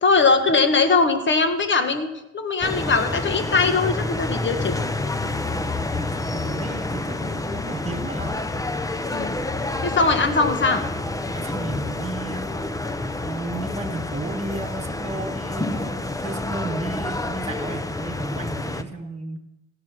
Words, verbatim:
Thôi rồi cứ đến đấy rồi mình xem, với cả mình lúc mình ăn mình bảo người ta cho ít tay thôi, chắc người ta phải điều chỉnh. Thế xong rồi ăn xong rồi sao?